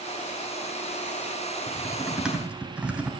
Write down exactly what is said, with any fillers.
(no speech)